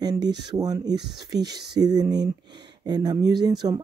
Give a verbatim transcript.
and this one is fish seasoning, and I'm using some